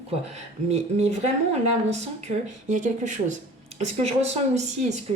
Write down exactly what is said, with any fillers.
quoi. Mais, mais vraiment, là, on sent qu'il y a quelque chose. Ce que je ressens aussi, et ce que